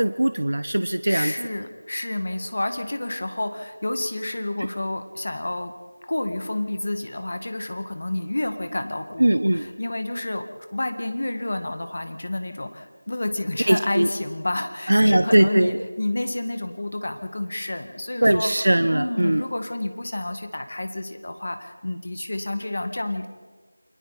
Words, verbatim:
更孤独了，是不是这样子？是是没错，而且这个时候，尤其是如果说想要过于封闭自己的话，这个时候可能你越会感到孤独，嗯嗯，因为就是外边越热闹的话，你真的那种乐景生哀内心情吧，啊，就是可能你对对，你内心那种孤独感会更深。所以更说，深了，嗯，如嗯。果说你不想要去打开自己的话，嗯，的确像这样这样的